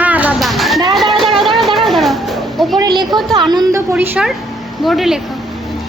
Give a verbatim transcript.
হ্যাঁ বাবা দাঁড়া দাঁড়া দাঁড়া দাঁড়া দাঁড়া দাঁড়া ওপরে লেখো তো আনন্দ পরিসর বোর্ডে লেখো